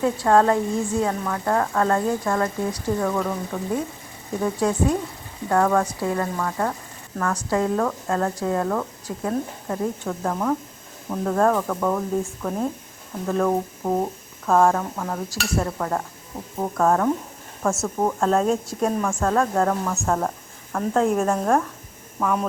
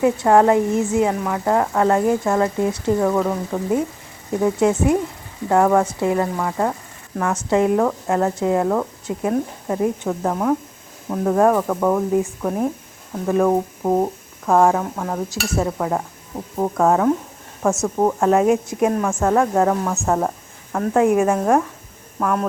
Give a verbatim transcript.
చాలా ఈజీ అన్నమాట. అలాగే చాలా టేస్టీగా కూడా ఉంటుంది. ఇది వచ్చేసి డాబా స్టైల్ అన్నమాట. నా స్టైల్లో ఎలా చేయాలో చికెన్ కర్రీ చూద్దామా. ముందుగా ఒక బౌల్ తీసుకొని అందులో ఉప్పు, కారం, మన రుచికి సరిపడా ఉప్పు, కారం, పసుపు, అలాగే చికెన్ మసాలా, గరం మసాలా అంతా ఈ విధంగా మామూలు